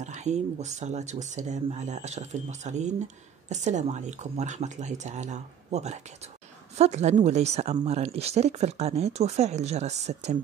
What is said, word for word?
الرحيم والصلاة والسلام على أشرف المرسلين. السلام عليكم ورحمة الله تعالى وبركاته. فضلا وليس أمرا، اشترك في القناة وفعل جرس التنبيه